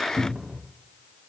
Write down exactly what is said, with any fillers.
(no speech)